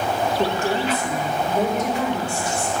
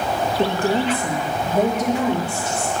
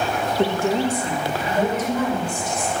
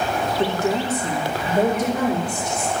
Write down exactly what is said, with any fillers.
The dancing of the dynasties.